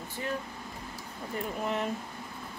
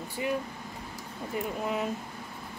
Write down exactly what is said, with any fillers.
Two. I did it one.